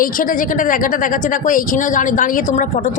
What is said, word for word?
এইখানে যেখানে জায়গাটা দেখাচ্ছে দেখো, এইখানেও দাঁড়িয়ে তোমরা ফটো